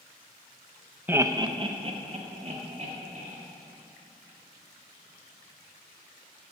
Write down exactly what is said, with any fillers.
(no speech)